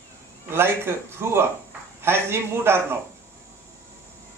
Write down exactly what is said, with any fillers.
like Dhruva, has he moved or not?